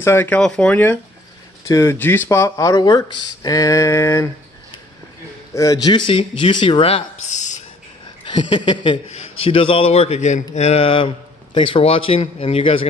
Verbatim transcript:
Inside California to G-Spot Auto Works and uh, Juicy Juicy Wraps. She does all the work again. And um, thanks for watching, and you guys are gonna